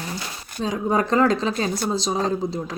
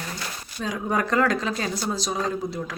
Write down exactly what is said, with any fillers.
വിറകലും അടുക്കലൊക്കെ എന്നെ സംബന്ധിച്ചോളം ഒരു ബുദ്ധിമുട്ടാണ്.